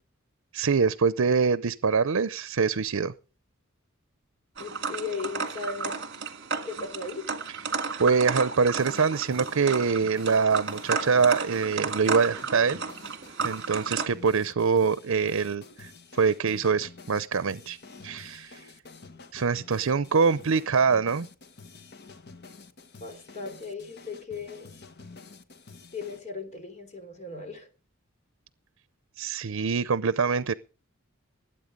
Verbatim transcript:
Sí, después de dispararles, se suicidó. Y, y ahí no saben qué pasó ahí. Pues al parecer estaban diciendo que la muchacha eh, lo iba a dejar a él, entonces que por eso eh, él fue que hizo eso, básicamente. Es una situación complicada, ¿no? Bastante. Hay gente que tiene cero inteligencia emocional. Sí, completamente.